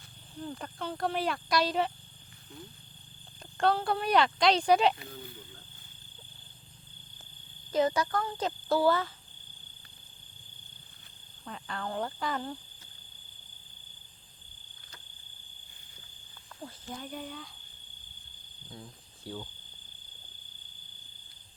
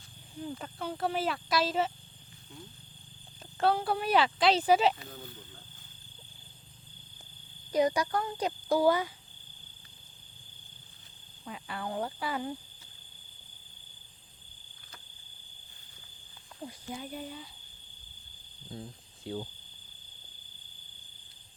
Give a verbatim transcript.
ตะกล้องก็ไม่อยากใกล้ด้วยตะกล้องก็ไม่อยากใกล้ซะด้วยเดี๋ยวตะกล้องเจ็บตัวมาเอาละกันโอ้ยยายายาอืมคิว